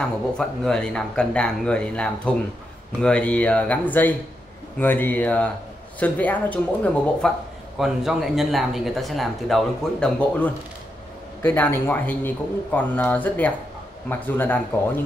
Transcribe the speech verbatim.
Một bộ phận người thì làm cần đàn, người thì làm thùng, người thì uh, gắn dây, người thì uh, sơn vẽ, nói chung mỗi người một bộ phận. Còn do nghệ nhân làm thì người ta sẽ làm từ đầu đến cuối đồng bộ luôn. Cây đàn thì ngoại hình thì cũng còn uh, rất đẹp, mặc dù là đàn cổ nhưng